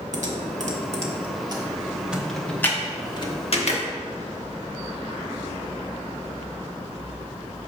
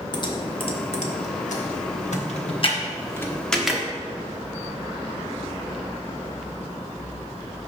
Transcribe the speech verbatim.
(no speech)